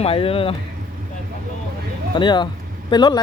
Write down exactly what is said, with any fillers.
ใหม่เลยนะตอนนี้เหรอเป็นรถอะไร